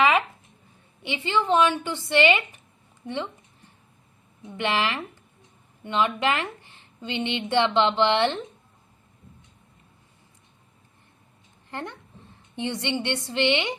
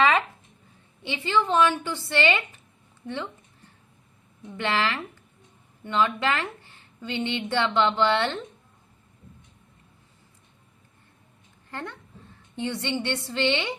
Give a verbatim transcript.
that if you want to set, look, blank, not blank, we need the bubble, है ना? Using this way